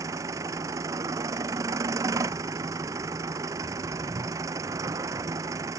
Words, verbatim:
(no speech)